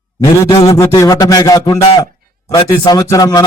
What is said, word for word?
నిరుద్యోగ వృత్తి ఇవ్వటమే కాకుండా ప్రతి సంవత్సరం మన